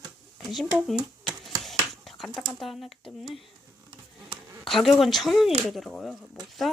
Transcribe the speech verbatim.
변신법은 다 간단간단하기 때문에 가격은 천 원이 이러더라고요. 못 사.